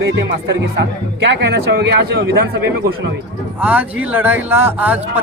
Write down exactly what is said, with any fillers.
गए थे मास्टर के साथ, क्या कहना चाहोगे? आज विधानसभा में घोषणा हुई, आज ही लड़ाईला आज